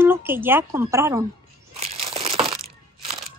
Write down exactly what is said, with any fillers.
lo que ya compraron.